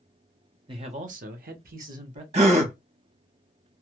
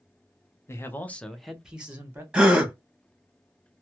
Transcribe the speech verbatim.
They have also headpieces and breastplates.